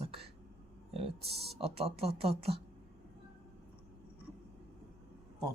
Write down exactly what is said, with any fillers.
Bak. Evet. Atla atla atla atla.